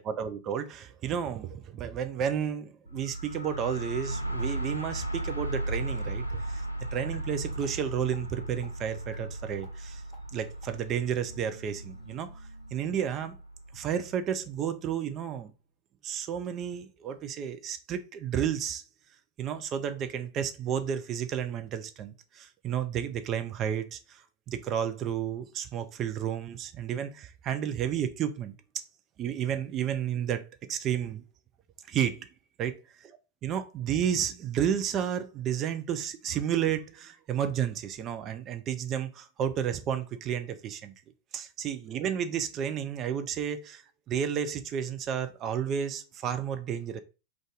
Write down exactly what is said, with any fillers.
whatever you told. You know, wh- when when we speak about all this, we we must speak about the training, right? The training plays a crucial role in preparing firefighters for a like for the dangerous they are facing. You know, in India, firefighters go through, you know, so many, what we say, strict drills, you know, so that they can test both their physical and mental strength. You know, they, they climb heights, they crawl through smoke filled rooms, and even handle heavy equipment, e- even even in that extreme heat, right? You know, these drills are designed to s- simulate emergencies, you know, and, and teach them how to respond quickly and efficiently. See, even with this training, I would say real life situations are always far more dangerous.